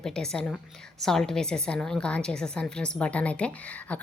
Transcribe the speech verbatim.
పెట్టేశాను, సాల్ట్ వేసేసాను, ఇంకా ఆన్ చేసేసాను ఫ్రెండ్స్. బటన్ అయితే అక్కడ